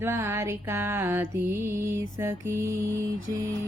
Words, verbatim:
દ્વારિકાધીશ કી જય।